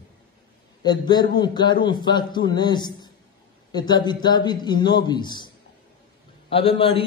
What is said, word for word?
Et verbum carum factum est, et habitavit in nobis. Ave Maria.